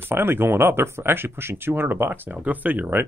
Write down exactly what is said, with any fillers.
finally going up. They're actually pushing two hundred a box now. Go figure, right?